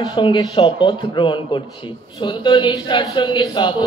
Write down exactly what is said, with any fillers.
সঙ্গে শপথ গ্রহণ করছি। সত্যনিষ্ঠার সঙ্গে শপথ